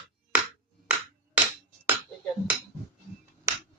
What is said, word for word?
Take care.